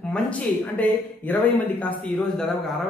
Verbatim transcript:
మంచి అంటే ఇరవై మంది కాస్త ఈ రోజు దాదాపుగా అరవై